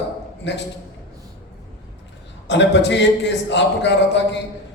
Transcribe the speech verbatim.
Next. અને પછી એક કેસ આ પ્રકાર હતા કે